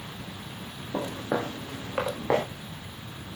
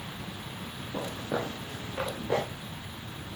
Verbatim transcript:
(no speech)